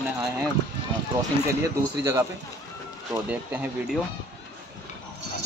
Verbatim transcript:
आए हैं क्रॉसिंग के लिए दूसरी जगह पे, तो देखते हैं वीडियो।